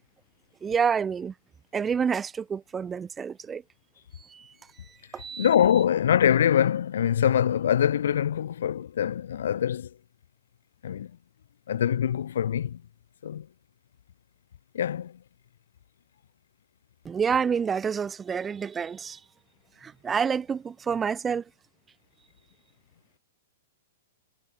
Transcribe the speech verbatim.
Yeah, I mean, everyone has to cook for themselves, right? No, not everyone. I mean, some oth- other people can cook for them. Others, I mean, other people cook for me. So yeah, Yeah, I mean, that is also there. It depends. I like to cook for myself.